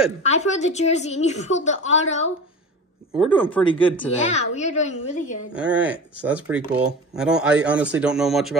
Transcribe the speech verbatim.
Good. I pulled the jersey and you pulled the auto. We're doing pretty good today. Yeah, we are doing really good. All right, so that's pretty cool. I don't. I honestly don't know much about